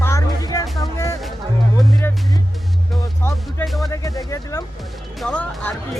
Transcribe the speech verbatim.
পার মিউজিকের সঙ্গে মন্দিরের ফ্রি, তো সব দুটোই তোমাদেরকে দেখিয়ে দিলাম। চলো আর কি